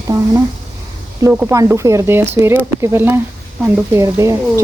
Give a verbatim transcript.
ਤਾਂ ਹਨਾ ਲੋਕ ਪਾਂਡੂ ਫੇਰਦੇ ਆ ਸਵੇਰੇ ਉੱਠ ਕੇ, ਪਹਿਲਾਂ ਪਾਂਡੂ ਫੇਰਦੇ ਆ।